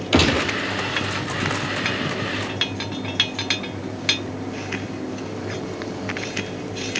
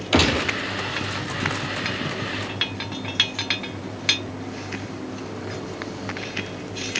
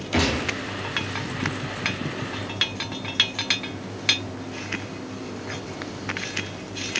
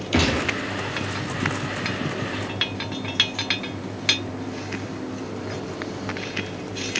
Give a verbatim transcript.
(no speech)